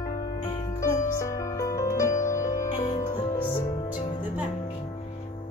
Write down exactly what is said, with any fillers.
and close, point and close to the back.